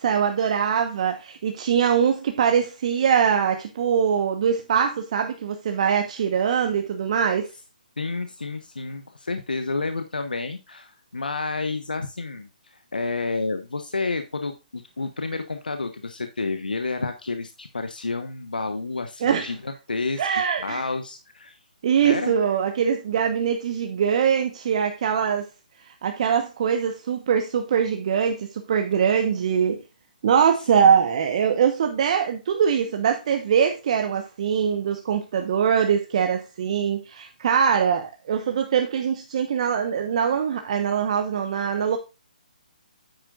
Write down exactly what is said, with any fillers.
Eu adorava, e tinha uns que parecia, tipo, do espaço, sabe, que você vai atirando e tudo mais. Sim, sim, sim, com certeza, eu lembro também, mas assim, eh, você quando o o primeiro computador que você teve, ele era aqueles que parecia um baú, assim, gigantesco e tals, Isso, era? aqueles gabinete gigante, aquelas aquelas coisas super, super gigantes, super grande. Nossa, eh, eu eu sou de tudo isso, das T Vs que eram assim, dos computadores que era assim. Cara, eu sou do tempo que a gente tinha que ir na na lan eh, na lan house não, na na lo